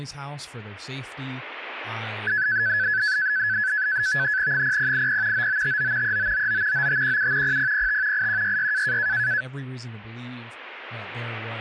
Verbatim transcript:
his house for their safety. I was self-quarantining. I got taken out of the, the academy early. Um, so I had every reason to believe that there was